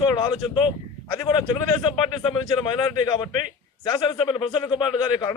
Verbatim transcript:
తీసుకోవాలనే ఆలోచనతో, అది కూడా తెలుగుదేశం పార్టీకి సంబంధించిన మైనారిటీ కాబట్టి శాసనసభ్యులు ప్రసన్న కుమార్ గారి